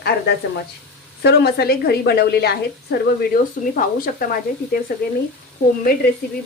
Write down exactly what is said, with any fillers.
अर्धा चमच. सर्व मसाले घरी बनवलेले आहेत. सर्व व्हिडिओज तुम्ही पाहू शकता माझे. तिथे सगळे मी होममेड रेसिपी